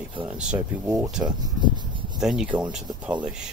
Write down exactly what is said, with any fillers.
and soapy water. Then you go on to the polish.